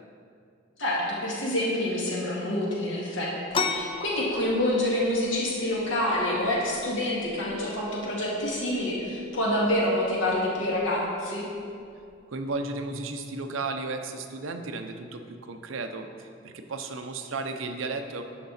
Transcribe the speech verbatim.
Certo, questi esempi mi sembrano utili in effetti. Quindi coinvolgere musicisti locali o ex studenti che hanno già fatto progetti simili può davvero motivare di più i ragazzi. Coinvolgere musicisti locali o ex studenti rende tutto più concreto, perché possono mostrare che il dialetto